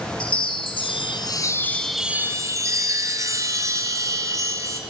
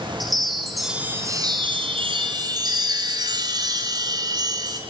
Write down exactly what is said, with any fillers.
(no speech)